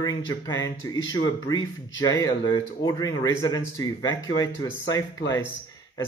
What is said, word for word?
ordering Japan to issue a brief J alert ordering residents to evacuate to a safe place as